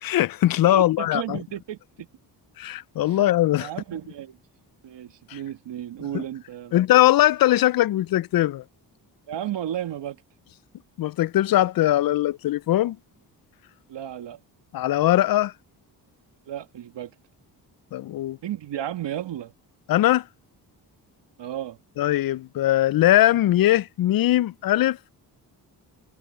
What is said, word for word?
لا والله يا شكلك عم. بتكتب. والله يا عم. يا عم ماشي. ماشي اتنين اتنين، قول انت يلا. انت والله انت اللي شكلك بتكتبها. يا عم والله ما بكتب. ما بتكتبش على الت- على التليفون؟ لا لا. على ورقة؟ لا مش بكتب. طب قول. انجز يا عم يلا. انا. اه. طيب، آه، لام ي ميم الف.